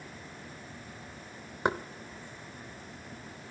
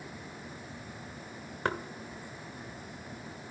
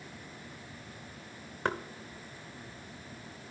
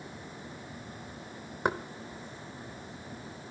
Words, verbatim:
(no speech)